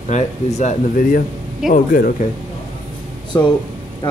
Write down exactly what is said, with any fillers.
Right? Is that in the video? Yeah. Oh, good. Okay. So